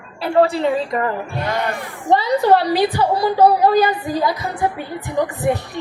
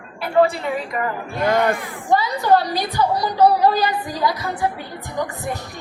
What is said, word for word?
an ordinary girl. Yes. Once we meet umuntu oyazi accountability ngokuzehli